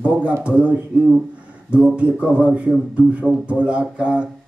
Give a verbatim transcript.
Boga prosił, by opiekował się duszą Polaka,